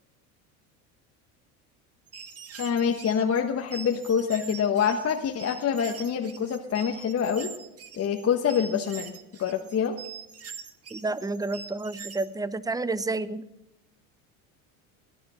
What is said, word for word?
فهماكي، انا برضو بحب الكوسه كده. وعارفه في اكله بقى تانية بالكوسه بتتعمل حلوه قوي، إيه، كوسه بالبشاميل، جربتيها؟ لا ما جربتهاش بجد، هي بتتعمل ازاي دي؟